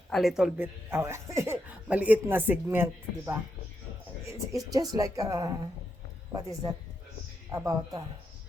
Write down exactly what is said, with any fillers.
a little bit uh, maliit na segment, di ba? It's, it's just like uh, what is that about uh,